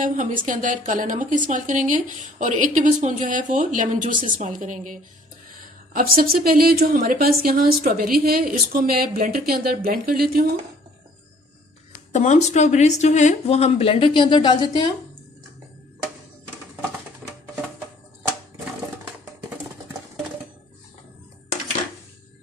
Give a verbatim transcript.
अब हम इसके अंदर काला नमक इस्तेमाल करेंगे और एक टेबलस्पून जो है वो लेमन जूस इस्तेमाल करेंगे। अब सबसे पहले जो हमारे पास यहाँ स्ट्रॉबेरी है इसको मैं ब्लेंडर के अंदर ब्लेंड कर लेती हूँ। तमाम स्ट्रॉबेरीज जो है वो हम ब्लेंडर के अंदर डाल देते हैं।